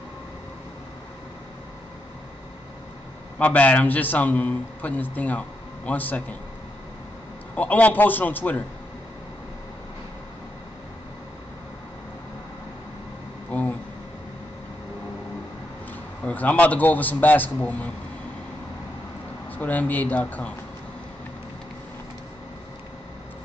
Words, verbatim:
My bad. I'm just um putting this thing out. One second. Oh, I want to post it on Twitter. Boom. Because I'm about to go over some basketball, man. Let's go to N B A dot com.